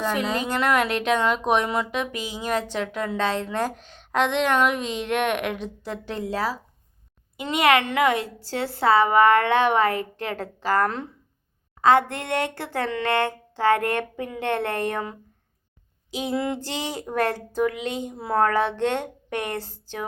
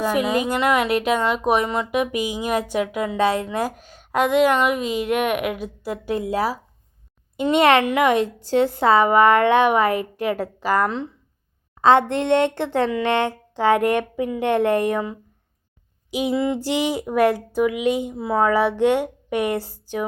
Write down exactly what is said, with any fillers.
ഫില്ലിങ്ങിന് വേണ്ടിയിട്ട് ഞങ്ങൾ കോഴിമുട്ട പീങ്ങി വെച്ചിട്ടുണ്ടായിരുന്നു. അത് ഞങ്ങൾ വീഡിയോ എടുത്തിട്ടില്ല. ഇനി എണ്ണ ഒഴിച്ച് സവാള വഴറ്റിയെടുക്കാം. അതിലേക്ക് തന്നെ കറിവേപ്പിൻ്റെ ഇലയും ഇഞ്ചി വെളുത്തുള്ളി മുളക് പേസ്റ്റും